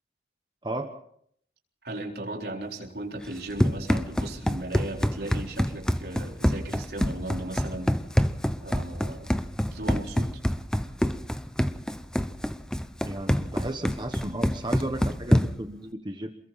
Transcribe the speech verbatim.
آه. هل أنت راضي عن نَفْسك وأنت في الgym مثلًا بتبُص في المراية بتلاقي شكلك زي كريستيانو رونالدو مثلًا آآ بتبقى مبسوط؟ يعني باحس بتحسُّن آه، بس عايز أقول لك على حاجة برضه بمناسبة الgym.